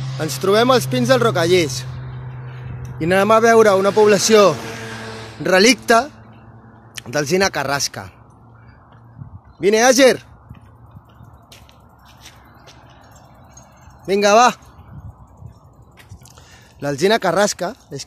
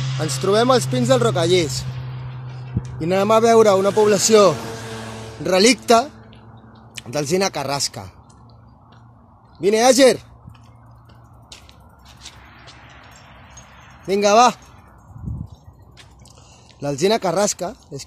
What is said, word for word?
Ens trobem als Pins del Rocallís i anem a veure una població relicte d'Alzina Carrasca. Vine, Àger! Vinga, va! L'Alzina Carrasca és